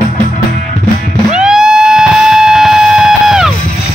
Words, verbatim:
(no speech)